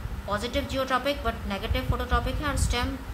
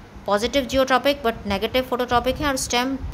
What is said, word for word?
positive geotropic but negative phototropic है और stem